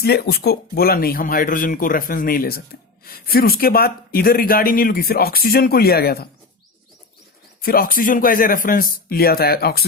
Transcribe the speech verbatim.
इसलिए उसको बोला नहीं, हम हाइड्रोजन को रेफरेंस नहीं ले सकते। फिर उसके बाद इधर रिगार्ड ही नहीं लुकी, फिर ऑक्सीजन को लिया गया था, फिर ऑक्सीजन को एज ए रेफरेंस लिया था, ऑक्सीजन